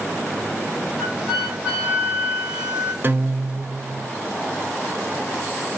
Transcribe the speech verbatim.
(no speech)